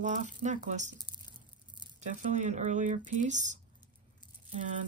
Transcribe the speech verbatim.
Loft necklace. Definitely an earlier piece, and